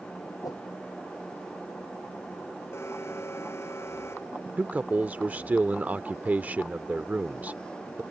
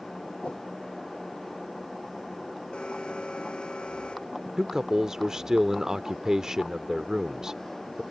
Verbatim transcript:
Two couples were still in occupation of their rooms.